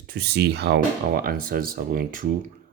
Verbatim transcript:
to see how our answers are going to